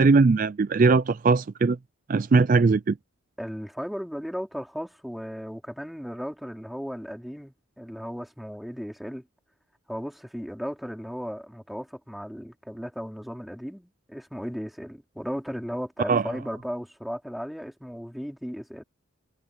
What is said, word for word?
تقريبا بيبقى ليه راوتر خاص وكده. انا سمعت حاجه زي كده. الفايبر بيبقى ليه راوتر خاص و... وكمان الراوتر اللي هو القديم اللي هو اسمه اي دي اس ال. هو بص، فيه الراوتر اللي هو متوافق مع الكابلات او النظام القديم اسمه اي دي اس ال، والراوتر اللي هو اه بتاع اه الفايبر بقى والسرعات العالية اسمه في دي اس ال.